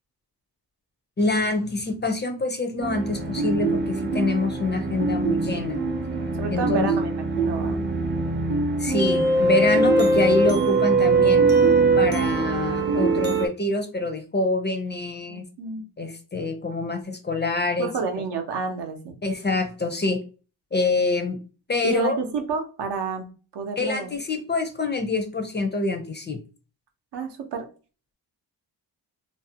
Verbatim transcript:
La anticipación, pues sí es lo antes posible porque sí tenemos una agenda muy llena. Sobre todo en verano, Entonces, me imagino, ¿va? sí, verano porque ahí lo ocupan también para otros retiros, pero de jóvenes, Ujú. este, como más Curso escolares. de niños, ándale, sí. Exacto, sí. Em, ¿Y el pero anticipo para el poderlo? anticipo es con el diez por ciento de anticipo. Ah, súper.